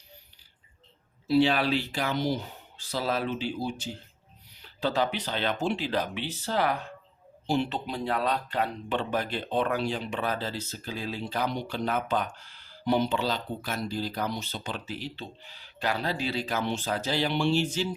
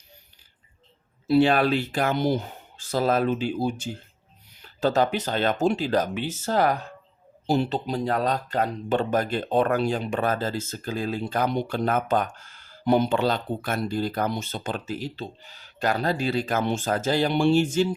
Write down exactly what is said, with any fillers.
Nyali kamu selalu diuji, tetapi saya pun tidak bisa untuk menyalahkan berbagai orang yang berada di sekeliling kamu kenapa memperlakukan diri kamu seperti itu. Karena diri kamu saja yang mengizinkan